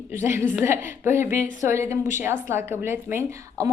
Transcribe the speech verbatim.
üzerinize böyle bir söyledim, bu şeyi asla kabul etmeyin. Ama